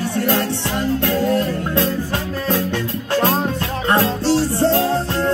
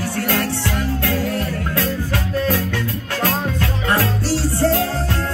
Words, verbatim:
Easy like Sunday. I'm easy.